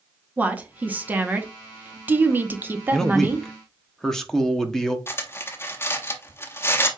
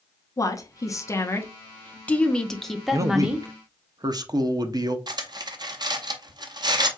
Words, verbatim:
"What?" he stammered. "Do you mean to keep that In a money?" week, her school would be open.